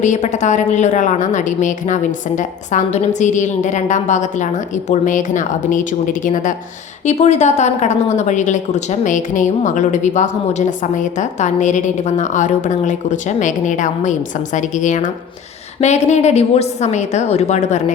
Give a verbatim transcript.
പ്രിയപ്പെട്ട താരങ്ങളിൽ ഒരാളാണ് നടി മേഘ്ന വിൻസെന്റ്. സാന്ത്വനം സീരിയലിന്റെ രണ്ടാം ഭാഗത്തിലാണ് ഇപ്പോൾ മേഘ്ന അഭിനയിച്ചുകൊണ്ടിരിക്കുന്നത്. ഇപ്പോഴിതാ താൻ കടന്നു വന്ന വഴികളെക്കുറിച്ച് മേഘ്നയും മകളുടെ വിവാഹമോചന സമയത്ത് താൻ നേരിടേണ്ടി വന്ന ആരോപണങ്ങളെക്കുറിച്ച് മേഘ്നയുടെ അമ്മയും സംസാരിക്കുകയാണ്. മേഘ്നയുടെ ഡിവോഴ്സ് സമയത്ത് ഒരുപാട് പേർ